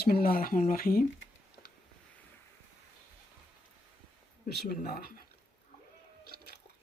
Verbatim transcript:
बिस्मिल्लाहिर्रहमानिर्रहीम। बिस्मिल्लाह।